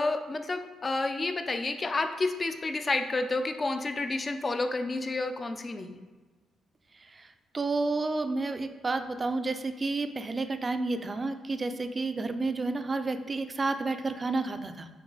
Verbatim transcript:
अ, मतलब अ, ये बताइए कि आप किस बेस पे डिसाइड करते हो कि कौन-सी ट्रेडिशन फॉलो करनी चाहिए और कौन-सी नहीं? तो मैं एक बात बताऊँ जैसे कि पहले का टाइम ये था कि जैसे कि घर में जो है ना हर व्यक्ति एक साथ बैठकर खाना खाता था।